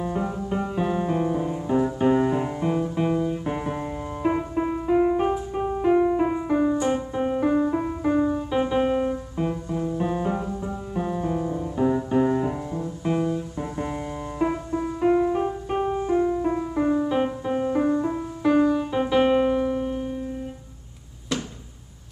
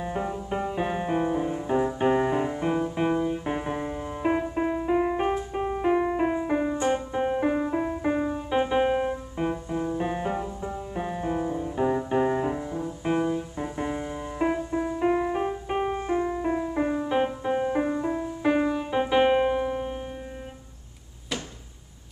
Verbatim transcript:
(no speech)